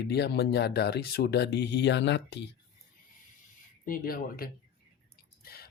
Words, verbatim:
Dia menyadari sudah dihianati. Ini dia, geng.